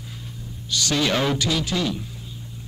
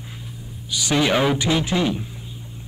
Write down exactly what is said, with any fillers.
C O T T.